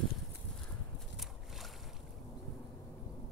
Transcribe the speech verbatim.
(no speech)